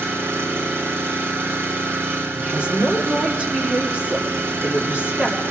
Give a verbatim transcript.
It has no right to behave so in a respectful